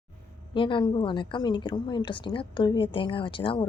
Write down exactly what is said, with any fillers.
என் அன்பு வணக்கம். இன்றைக்கி ரொம்ப இன்ட்ரெஸ்டிங்காக துருவிய தேங்காய் வச்சு தான் ஒரு